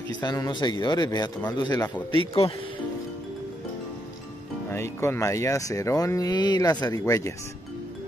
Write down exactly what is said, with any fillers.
Aquí están unos seguidores, vea, tomándose la fotico. Ahí con María Cerón y las zarigüeyas.